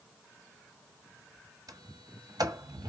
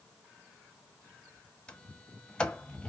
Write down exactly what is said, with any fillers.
(no speech)